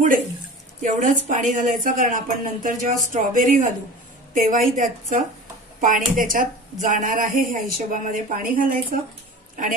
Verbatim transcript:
पुढे एवढंच पाणी घालायचं, कारण आपण नंतर जेव्हा स्ट्रॉबेरी घालू तेव्हाही त्याचं पाणी त्याच्यात जाणार आहे, ह्या हिशोबामध्ये पाणी घालायचं.